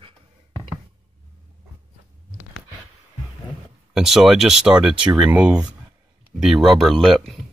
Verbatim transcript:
And so I just started to remove the rubber lip